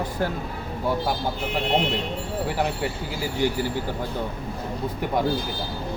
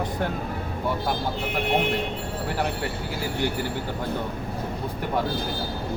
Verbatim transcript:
Percent তাপমাত্রাটা কমবে, তবে এটা আমি প্র্যাকটিক্যালি দু একদিনের ভিতর হয়তো বুঝতে পারবো সেটা।